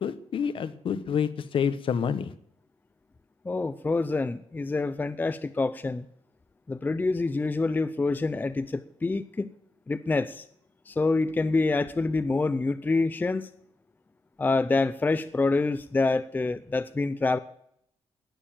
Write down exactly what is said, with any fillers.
could be a good way to save some money. Oh, frozen is a fantastic option. The produce is usually frozen at its peak ripeness, so it can be actually be more nutritious uh, than fresh produce that uh, that's been trapped.